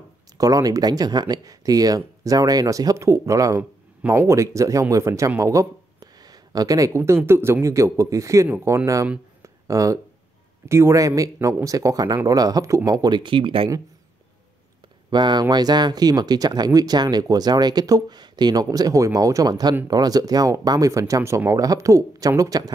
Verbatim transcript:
clone này bị đánh chẳng hạn đấy, thì Zaore nó sẽ hấp thụ đó là máu của địch dựa theo mười phần trăm máu gốc. À, cái này cũng tương tự giống như kiểu của cái khiên của con um, uh, Kyurem ấy, nó cũng sẽ có khả năng đó là hấp thụ máu của địch khi bị đánh. Và ngoài ra khi mà cái trạng thái ngụy trang này của Zaore kết thúc thì nó cũng sẽ hồi máu cho bản thân, đó là dựa theo ba mươi phần trăm số máu đã hấp thụ trong lúc trạng thái